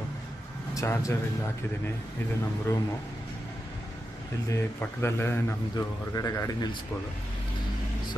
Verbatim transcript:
Charger ಇಲ್ಲಿ ಹಾಕಿದ್ದೀನಿ. ಇದು ನಮ್ಮ ರೂಮು. ಇಲ್ಲಿ ಪಕ್ಕದಲ್ಲೇ ನಮ್ಮದು ಹೊರಗಡೆ ಗಾಡಿ ನಿಲ್ಲಿಸ್ಬೋದು. ಸೊ